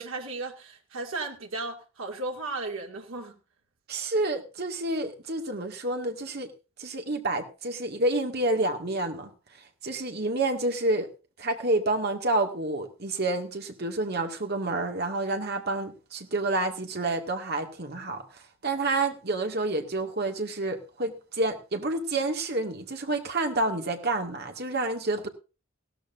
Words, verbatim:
他是一个还算比较好说话的人的话，是，就是就是怎么说呢？就是就是一百，就是一个硬币的两面嘛。就是一面就是他可以帮忙照顾一些，就是比如说你要出个门儿，然后让他帮去丢个垃圾之类的，都还挺好。但他有的时候也就会就是会监，也不是监视你，就是会看到你在干嘛，就是让人觉得不。